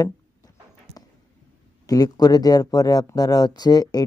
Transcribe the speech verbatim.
click করে দেওয়ার পরে আপনারা হচ্ছে এই